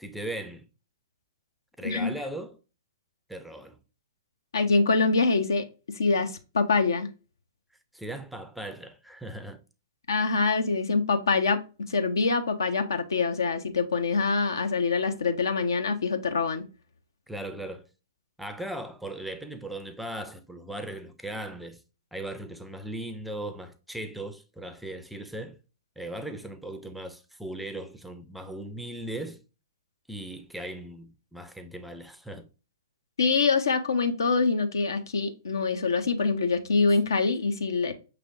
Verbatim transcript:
Si te ven regalado, te roban. Aquí en Colombia se dice si das papaya. Si das papaya. Ajá, si dicen papaya servida, papaya partida. O sea, si te pones a, a salir a las tres de la mañana, fijo, te roban. Claro, claro. Acá por- depende por dónde pases, por los barrios en los que andes. Hay barrios que son más lindos, más chetos, por así decirse. Hay barrios que son un poquito más fuleros, que son más humildes y que hay más gente mala. Sí, o sea, como en todo, sino que aquí no es solo así. Por ejemplo, yo aquí vivo en Cali y si la-